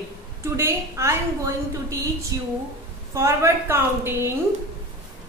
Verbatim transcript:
Today I am going to teach you forward counting